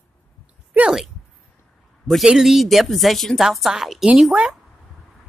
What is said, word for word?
Really? Would they leave their possessions outside anywhere?